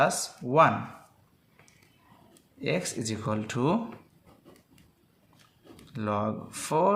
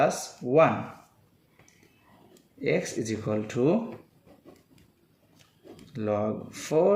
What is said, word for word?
plus one. X is equal to log four